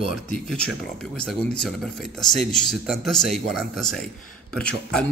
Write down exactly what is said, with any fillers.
che c'è proprio questa condizione perfetta, sedici, settantasei, quarantasei, perciò al